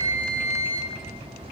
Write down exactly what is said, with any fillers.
(no speech)